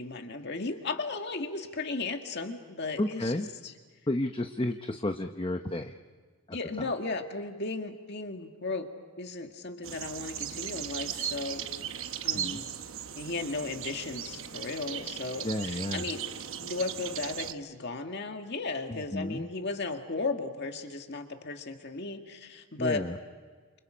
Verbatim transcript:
He might never he I'm not gonna lie, he was pretty handsome, but it's Okay, just but you just it just wasn't your thing at yeah, the time. no, yeah, being being being broke isn't something that I wanna continue in life, so, Mhm. um, and he had no ambitions for real, so, Yeah, I yeah. mean, do I feel bad that he's gone now? Yeah, because I mean, Mhm. he wasn't a horrible person, just not the person for me, but Yeah.